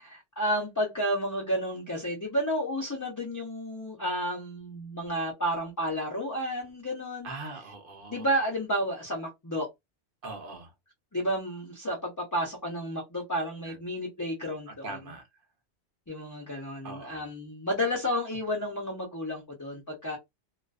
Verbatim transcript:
Um, pagka mga gano'n kasi 'di ba nauuso na dun yung, um, mga parang palaruan gano'n. Ah, 'Di oo. ba halimbawa sa McDo, Oo. 'di ba, hmm, sa pagpapasok ka ng McDo parang may mini playground Oh, doon, tama. yung mga gano'n. Oo. Um, madalas akong iwan ng mga magulang ko dun pagka